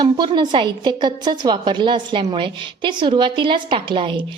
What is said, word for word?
संपूर्ण साहित्य कच्चच वापरलं असल्यामुळे ते सुरुवातीलाच टाकलं आहे.